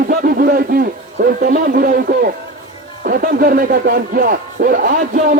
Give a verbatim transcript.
भी बुराई थी और तमाम बुराई को खत्म करने का काम किया। और आज जो